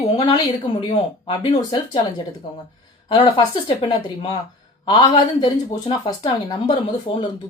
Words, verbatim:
உங்களால இருக்க முடியும் அப்படின்னு ஒரு செல்ஃப் சேலஞ்ச் எடுத்துக்கோங்க. அதோட ஃபர்ஸ்ட் ஸ்டெப் என்ன தெரியுமா? ஆகாதுன்னு தெரிஞ்சு போச்சுன்னா ஃபர்ஸ்ட் அவங்க நம்பரை வந்து ஃபோன்ல இருந்து